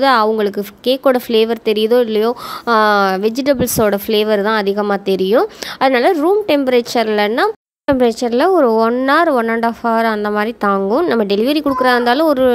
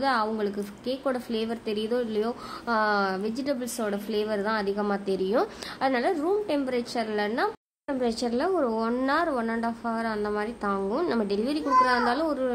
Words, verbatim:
அவங்களுக்கு கேக்கோட ஃப்ளேவர் தெரியுதோ இல்லையோ வெஜிடபிள்ஸோட ஃப்ளேவர் தான் அதிகமாக தெரியும். அதனால் ரூம் டெம்பரேச்சர்லன்னா டெம்பரேச்சரில் ஒரு one hour one and half hour அந்த மாதிரி தாங்கும். நம்ம டெலிவரி கொடுக்குறா இருந்தாலும் ஒரு